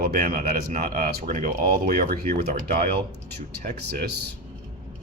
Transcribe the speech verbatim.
Alabama, that is not us. We're gonna go all the way over here with our dial to Texas.